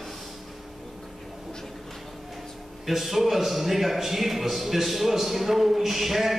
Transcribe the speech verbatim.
Pessoas negativas, pessoas que não enxergam